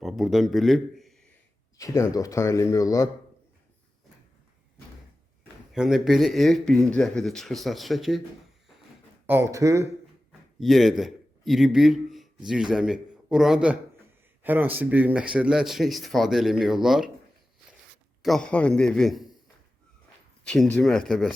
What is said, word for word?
Bax, buradan bölüb iki dənə də otaq eləmək olar. Yəni belə ev birinci dəfədə çıxır satışa ki, altı yenə də iri bir zirzəmi. Orada hər hansı bir məqsədlər üçün istifadə eləmək olar. Qalxaq indi evin ikinci mərtəbəsi.